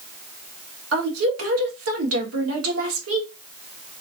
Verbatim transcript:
Oh, you go to thunder, Bruno Gillespie.